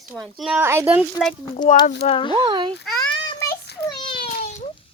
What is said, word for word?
One. No, I don't like guava. Why? Ah, my swing.